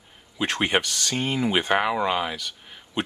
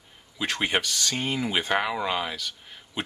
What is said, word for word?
which we have seen with our eyes, which